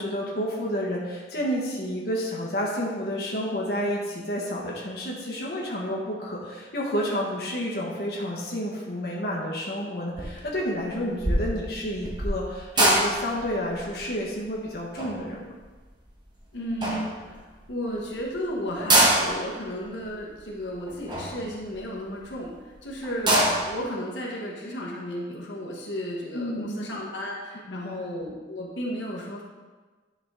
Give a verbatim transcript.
值得托付的人，建立起一个小家幸福的生活在一起，在小的城市，其实未尝又不可，又何尝不是一种非常幸福美满的生活呢？那对你来说，你觉得你是一个就是相对来说事业心会比较重的人吗？嗯，我觉得我还好，我可能的这个我自己的事业心没有那么重，就是我可能在这个职场上面，比如说我去这个公司嗯上班，然后我并没有说